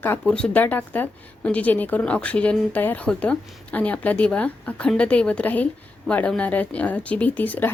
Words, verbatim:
कापूरसुद्धा टाकतात, म्हणजे जेणेकरून ऑक्सिजन तयार होतं आणि आपला दिवा अखंड तेवत राहील, वाढवणाऱ्याची भीतीच राहणार